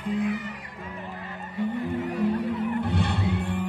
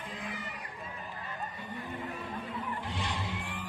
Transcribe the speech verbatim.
Mm-hmm.